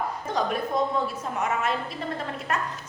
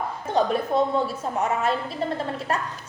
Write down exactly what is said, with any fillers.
itu nggak boleh FOMO gitu sama orang lain. Mungkin teman-teman kita